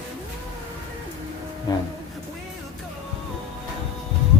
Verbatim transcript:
Yan.